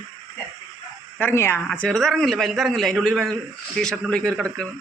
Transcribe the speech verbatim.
ഇറങ്ങിയാ ആ ചെറുതിറങ്ങില്ല, വലുതിറങ്ങില്ല. അതിൻ്റെ ഉള്ളിൽ ടീഷർട്ടിനുള്ളിൽ കയറി കിടക്കും.